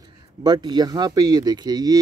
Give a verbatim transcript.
but यहाँ पे ये देखिए, ये